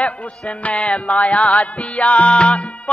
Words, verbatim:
उसने लाया दिया।